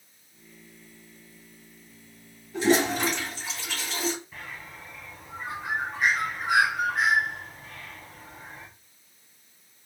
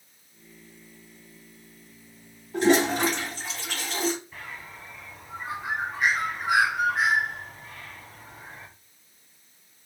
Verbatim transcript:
(no speech)